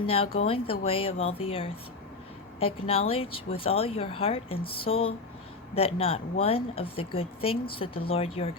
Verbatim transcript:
now going the way of all the earth. Acknowledge with all your heart and soul that not one of the good things that the Lord your